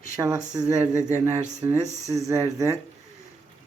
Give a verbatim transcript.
İnşallah sizler de denersiniz. Sizler de